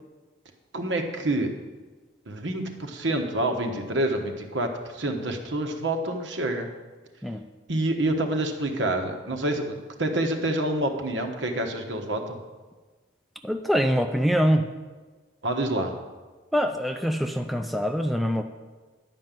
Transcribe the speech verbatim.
como é que vinte por cento, ou vinte e três por cento ou vinte e quatro por cento das pessoas votam no Chega? Hum. E, e eu estava-lhe a explicar, não sei se tens, tens alguma opinião, porque é que achas que eles votam? Eu tenho uma opinião. Ah, diz lá. Ah, é que as pessoas estão cansadas, na mesma